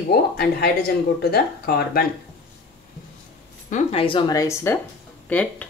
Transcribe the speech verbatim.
O and hydrogen go to the carbon. Hmm? Isomerized. Get